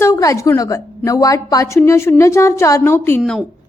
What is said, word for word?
चौक राजगुरुनगर नऊ आठ पाच शून्य शून्य चार चार नऊ तीन नऊ.